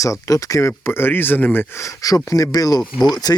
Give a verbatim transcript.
Тут такими різаними, щоб не було, бо цей